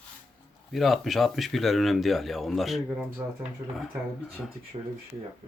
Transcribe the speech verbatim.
bir altmış altmış birler önemli değil ya onlar. bir gram zaten şöyle bir tane bir çentik şöyle bir şey yapıyor.